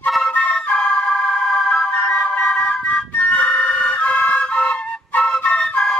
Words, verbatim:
(no speech)